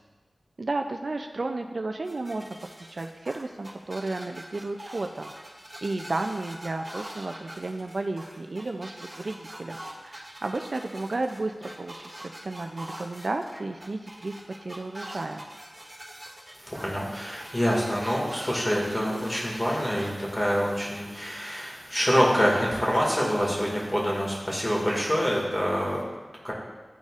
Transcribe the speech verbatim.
Да, ты знаешь, дроны и приложения можно подключать к сервисам, которые анализируют фото и данные для точного определения болезни или, может быть, вредителя. Обычно это помогает быстро получить профессиональные рекомендации и снизить риск потери урожая. Понял. Ясно. Ну, слушай, это очень важно и такая очень широкая информация была сегодня подана. Спасибо большое. Это как